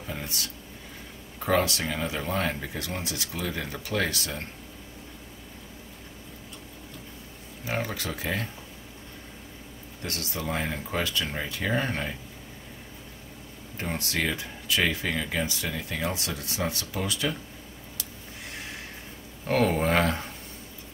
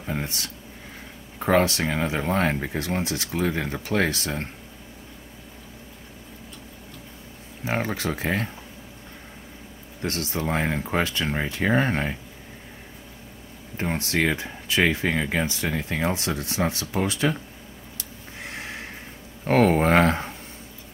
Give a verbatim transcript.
and it's crossing another line, because once it's glued into place, then now it looks okay. This is the line in question right here, and I don't see it chafing against anything else that it's not supposed to. Oh, uh,